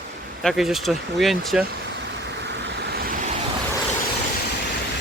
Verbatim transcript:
Jakieś jeszcze ujęcie.